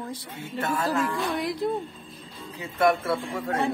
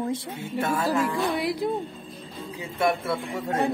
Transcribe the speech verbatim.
Poxa, que tal? Que tal? Trato por